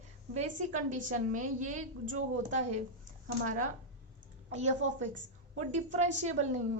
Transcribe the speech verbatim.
basic condition में ये जो होता है हमारा एफ ऑफ एक्स वो डिफरेंशिएबल नहीं